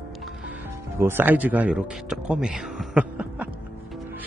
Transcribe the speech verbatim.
그리고 사이즈가 이렇게 조그매요.